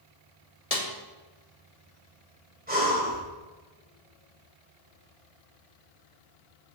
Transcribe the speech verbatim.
(no speech)